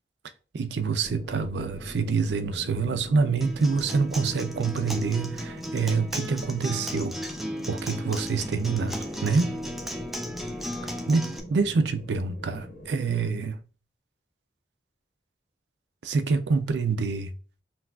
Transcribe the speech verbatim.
e que você estava feliz aí no seu relacionamento e você não consegue compreender é, o que que aconteceu, por que que vocês terminaram, né? De- deixa eu te perguntar, é, você quer compreender